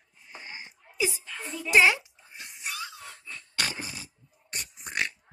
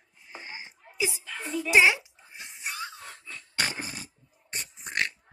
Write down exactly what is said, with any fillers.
Is he dead?